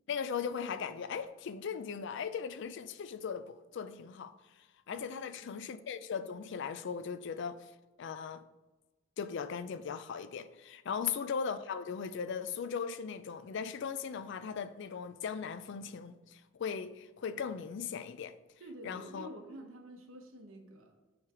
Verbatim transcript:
那个时候就会还感觉哎挺震惊的，哎这个城市确实做的不做的挺好，而且它的城市建设总体来说，我就觉得呃就比较干净，比较好一点。然后苏州的话，我就会觉得苏州是那种你在市中心的话，它的那种江南风情会会更明显一点。对对对，因为然后我看他们说是那个